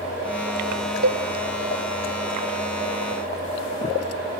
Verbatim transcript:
(no speech)